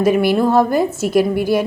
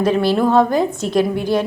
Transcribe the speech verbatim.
আমাদের মেনু হবে চিকেন বিরিয়ানি।